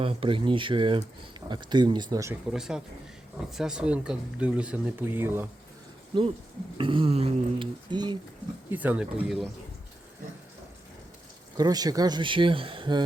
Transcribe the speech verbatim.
Пригнічує активність наших поросят. І ця свинка, дивлюся, не поїла. Ну, і, і ця не поїла. Коротше кажучи,